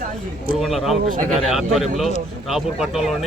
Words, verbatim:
కురుగొండ్ల రామకృష్ణ గారి ఆధ్వర్యంలో రాపూర్ పట్టణంలోని